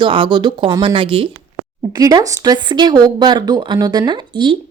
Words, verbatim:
ಆಗೋದು ಕಾಮನ್ ಆಗಿ. ಗಿಡ ಸ್ಟ್ರೆಸ್ಗೆ ಹೋಗಬಾರ್ದು ಅನ್ನೋದನ್ನು ಈ